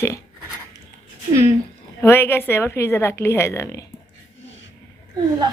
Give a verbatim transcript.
হুম হয়ে গেছে, এবার ফ্রিজে রাখলেই হয়ে যাবে।